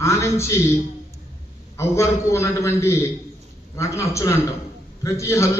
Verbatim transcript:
ఆ నుంచి అవ్వ వరకు ఉన్నటువంటి వాటిని అచ్చులు అంటాం. ప్రతి హల్లు